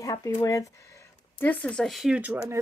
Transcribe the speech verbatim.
happy with. This is a huge one.